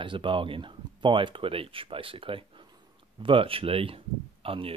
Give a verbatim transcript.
That is a bargain. Five quid each, basically. Virtually unused.